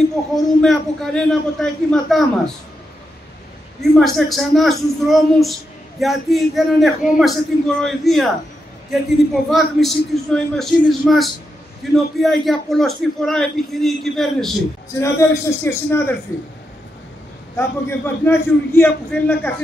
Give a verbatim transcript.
Υποχωρούμε από κανένα από τα αιτήματά μας. Είμαστε ξανά στους δρόμους γιατί δεν ανεχόμαστε την κοροϊδία και την υποβάθμιση της νοημοσύνης μας, την οποία για πολλωστή φορά επιχειρεί η κυβέρνηση. Συναδέλφες και συνάδελφοι, τα απογευματινά χειρουργεία που θέλει να καθίσει